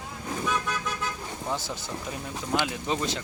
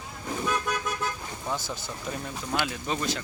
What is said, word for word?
पासष्ट सत्तर एम एमचं माल आहेत बघू शकता.